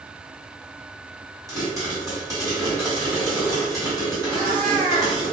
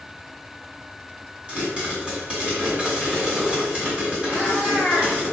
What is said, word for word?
(no speech)